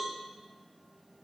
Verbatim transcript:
(no speech)